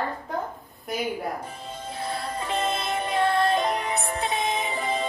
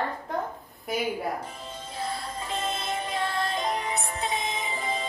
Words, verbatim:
Alta feira.